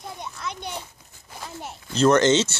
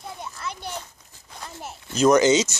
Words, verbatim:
You are eight?